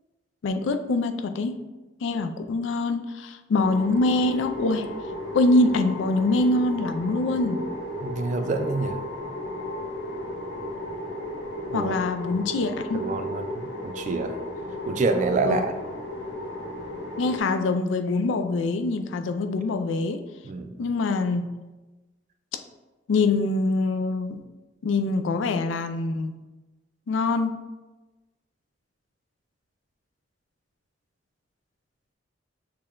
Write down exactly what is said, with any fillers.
Bánh ướt Buôn Ma Thuột ấy, nghe bảo cũng ngon. Bò nhúng me nữa. Ôi, ôi nhìn ảnh bò nhúng me ngon lắm luôn. Nghe hấp dẫn đấy nhỉ. Hoặc Ừ, là bún chìa anh. ngon luôn. Bún chìa. Bún chìa nghe lạ lạ. Nghe khá giống với bún bò Huế, nhìn khá giống với bún bò Huế. Ừ. Nhưng mà nhìn nhìn có vẻ là ngon.